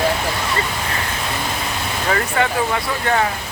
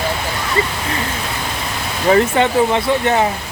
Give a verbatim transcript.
Gak bisa tuh masuk aja.